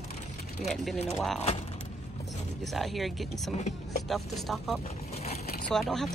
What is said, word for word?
We hadn't been in a while. So we're just out here getting some stuff to stock up so I don't have to